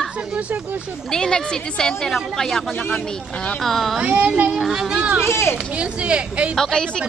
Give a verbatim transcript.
Hindi, nag-city center ako kaya ako naka-makeup. Uh, Ayan na yung ano. Music. Okay, si